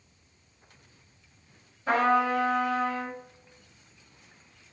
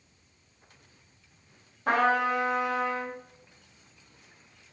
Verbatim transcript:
(no speech)